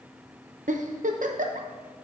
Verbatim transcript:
(no speech)